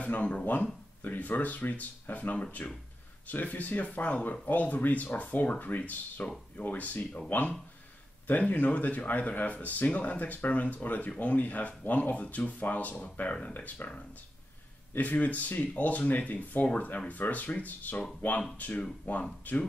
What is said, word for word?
number one, the reverse reads have number two. So if you see a file where all the reads are forward reads, so you always see a one, then you know that you either have a single end experiment or that you only have one of the two files of a paired end experiment. If you would see alternating forward and reverse reads, so one, two, one, two,